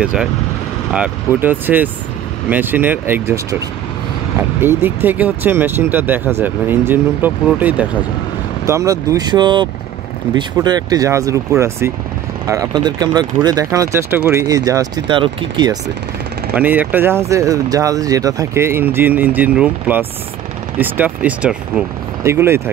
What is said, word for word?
যায়, আর ওটা হচ্ছে মেশিনের এক্সস্টার। আর এই দিক থেকে হচ্ছে মেশিনটা দেখা যায়, মানে ইঞ্জিন রুমটা পুরোটাই দেখা যায়। তো আমরা দুইশো বিশ ফুটের একটি জাহাজের উপর আছি, আর আপনাদেরকে আমরা ঘুরে দেখানোর চেষ্টা করি এই জাহাজটিতে আরও কী কী আছে। মানে একটা জাহাজে জাহাজে যেটা থাকে engine engine room plus staff staff room এগুলোই থাকে।